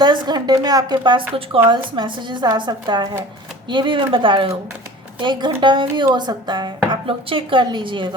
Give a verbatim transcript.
दस घंटे में आपके पास कुछ कॉल्स मैसेजेस आ सकता है, ये भी मैं बता रही हूँ। एक घंटा में भी हो सकता है, आप लोग चेक कर लीजिएगा।